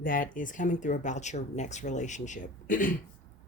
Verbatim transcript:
that is coming through about your next relationship.